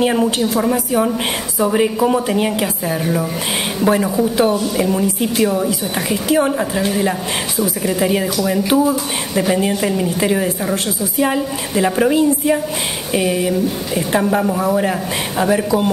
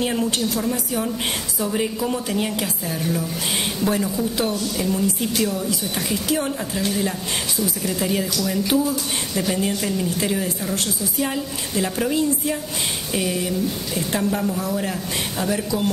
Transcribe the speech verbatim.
tenían mucha información sobre cómo tenían que hacerlo. Bueno, justo el municipio hizo esta gestión a través de la Subsecretaría de Juventud, dependiente del Ministerio de Desarrollo Social de la provincia. Eh, están, vamos ahora a ver cómo